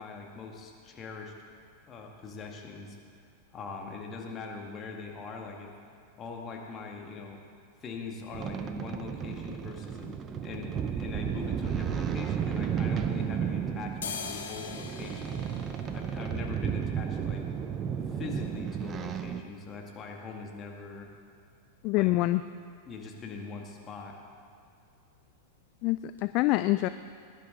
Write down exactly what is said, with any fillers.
my like most cherished uh, possessions, um, and it doesn't matter where they are. Like if all of like my you know things are like in one location versus and and I move into a different location, then like I don't really have any attachment to the whole location. I've, I've never been attached like physically to a location, so that's why home has never been like, one. Yeah, just been in one spot. That's, I find that interesting.